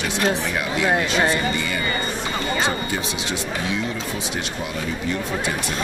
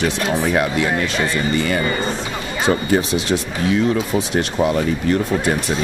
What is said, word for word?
Just only have the initials right, right. in the end. So it gives us just beautiful stitch quality, beautiful density.